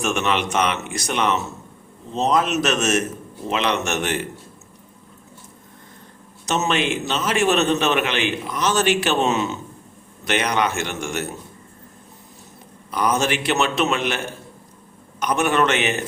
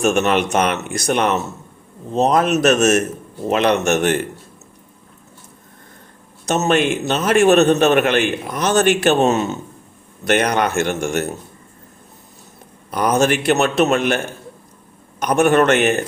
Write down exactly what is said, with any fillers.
அதனால்தான் இஸ்லாம் வாழ்ந்தது, வளர்ந்தது. தம்மை நாடி வருகின்றவர்களை ஆதரிக்கவும் தயாராக இருந்தது. ஆதரிக்க மட்டுமல்ல, அவர்களுடைய